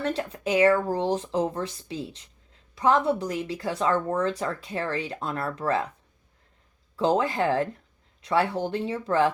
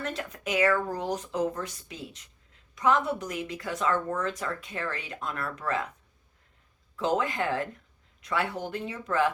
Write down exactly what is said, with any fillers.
element of air rules over speech, probably because our words are carried on our breath. Go ahead, try holding your breath